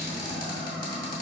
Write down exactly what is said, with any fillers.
(no speech)